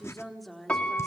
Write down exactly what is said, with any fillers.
Sun's eyes.